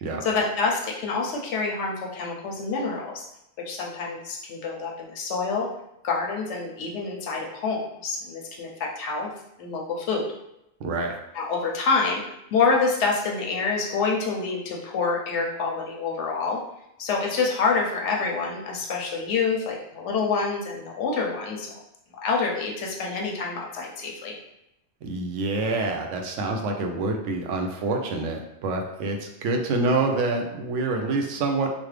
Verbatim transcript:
Yeah. So that dust, it can also carry harmful chemicals and minerals, which sometimes can build up in the soil, gardens, and even inside of homes. And this can affect health and local food. Right. Now, over time, more of this dust in the air is going to lead to poor air quality overall. So it's just harder for everyone, especially youth, like the little ones and the older ones, so, you know, elderly, to spend any time outside safely. Yeah, that sounds like it would be unfortunate, but it's good to know that we're at least somewhat